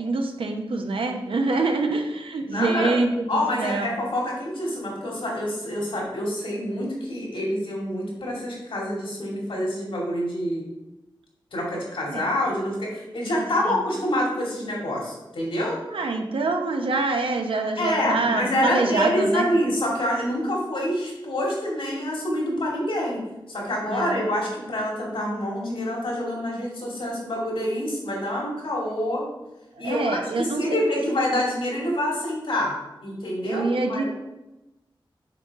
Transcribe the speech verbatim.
Dos tempos, né? Não, não. Gente do Ó, mas é, é céu. fofoca quentíssima, porque eu, sa- eu, eu, sa- eu sei muito que eles iam muito pra essas casas de swing fazer esses bagulho de troca de É, casal, de não sei o quê. Eles já estavam sim. acostumados com esses negócios, entendeu? Ah, então já é, já, já É, tá mas era calejado, deles né? ali, só que ela nunca foi exposta e nem assumido pra ninguém. Só que agora, É. eu acho que pra ela tentar arrumar um dinheiro, ela tá jogando nas redes sociais esse bagulho aí, isso vai dar um caô. E eu acho É, que eu não se ele sei. vê que vai dar dinheiro, ele vai aceitar, Eu entendeu? ia, Mas, di-